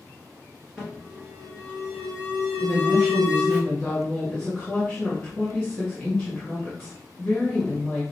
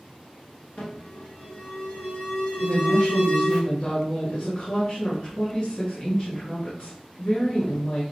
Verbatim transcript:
The National Museum of Dogwood is a collection of twenty-six ancient trumpets, varying in length